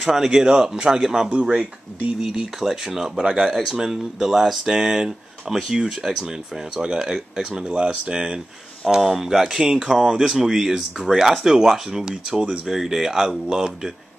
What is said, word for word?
trying to get up. I'm trying to get my Blu-ray D V D collection up. But I got X-Men The Last Stand. I'm a huge X-Men fan, so I got X-Men The Last Stand. Um, got King Kong. This movie is great. I still watch this movie till this very day. I loved